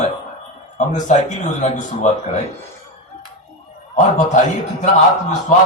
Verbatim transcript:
हमने साइकिल योजना की शुरुआत कराई और बताइए कितना आत्मविश्वास